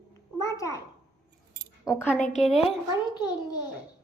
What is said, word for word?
বাজায় ওখানে কে রে? ওখানে কে রে?